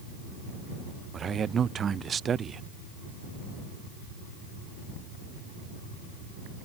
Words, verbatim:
But I had no time to study it.